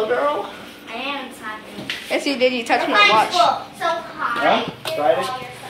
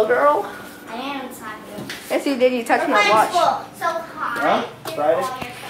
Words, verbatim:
Girl? I am excited. Yes, you did. You touched my watch. So high. Huh? Friday?